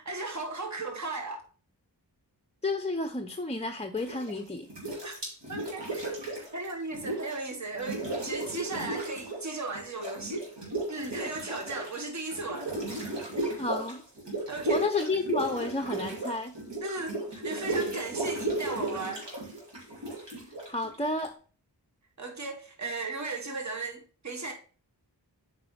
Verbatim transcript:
而且好好可怕呀！这是一个很出名的海龟汤谜底。OK， 很有意思，很有意思。我觉得接下来可以接着玩这种游戏，嗯，很有挑战。我是第一次玩。好， okay. 我那是第一次玩，我也是很难猜。嗯，也非常感谢你带我玩。好的。OK， 呃，如果有机会咱们可以下。